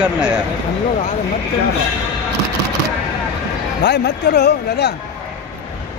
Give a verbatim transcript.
करना यार हम लोग आ मत करो भाई, मत करो दादा।